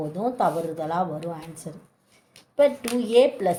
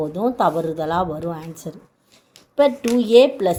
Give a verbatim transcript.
போதும் தவறுதலாக வரும் ஆன்சர். இப்போ டூ ஏ ப்ளஸ்